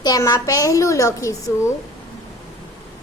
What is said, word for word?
તેમાં પહેલું લખીશું